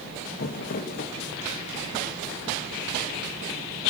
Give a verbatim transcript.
(no speech)